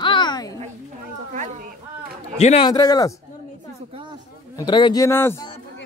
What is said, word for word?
Ay. Gina, entrégalas. Entreguen Ginas.